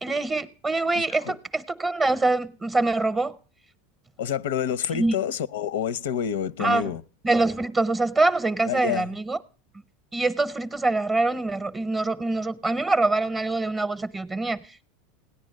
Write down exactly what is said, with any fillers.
Y le dije, oye, güey, ¿esto, esto qué onda? O sea, o sea, me robó. O sea, pero de los Y, fritos o, o este güey o de tu ah, amigo. de los fritos. O sea, estábamos en Ah, casa del ya. amigo y estos fritos agarraron y, me ro- y nos, ro- y nos ro- a mí me robaron algo de una bolsa que yo tenía.